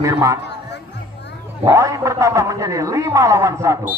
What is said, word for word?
Firman. Poin pertama menjadi lima lawan satu.